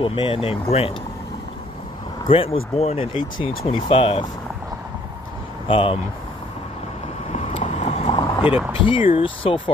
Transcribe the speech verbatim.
A man named Grant. Grant was born in eighteen twenty-five. Um, it appears so far